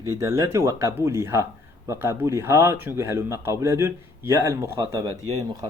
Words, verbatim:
lidelleti ve kabulihâ. Ve kabulihâ çünkü helümme kabul ediyor. Ya el muhatabeti. Ya el muhatabeti.